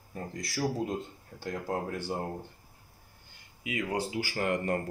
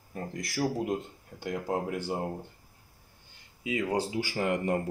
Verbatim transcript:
Вот еще будут. Это я пообрезал. Вот. И воздушная одна будет.